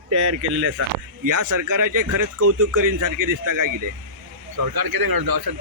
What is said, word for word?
तयार केलेले आसा. ह्या सरकाराचे खरेंच कौतुक करीन सारकें दिसता काय कितें? सरकार कितें करता अशें